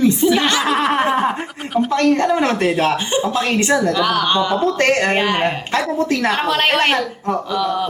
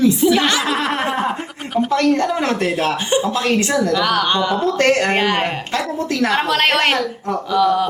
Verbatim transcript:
Ang pakinis, alam mo naman tayo, diba? Ang pakinisan, paputi, ayun, kahit paputi na ako. Para mo na yung oil.